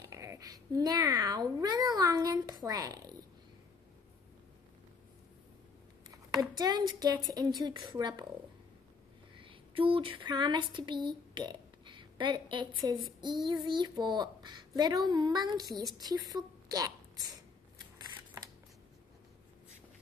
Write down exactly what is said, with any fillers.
Now run along and play. But don't get into trouble. George promised to be good, but it is easy for little monkeys to forget.